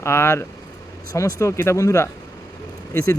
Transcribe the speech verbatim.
আর সমস্ত ক্রেতা বন্ধুরা এসে